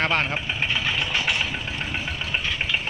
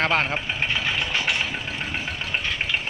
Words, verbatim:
หน้าบ้านครับ